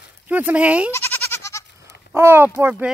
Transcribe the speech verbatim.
You want some hay? Oh, poor baby.